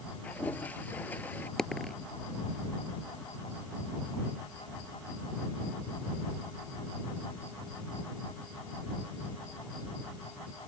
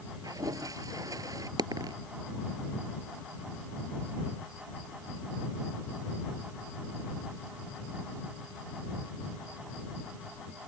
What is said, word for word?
(no speech)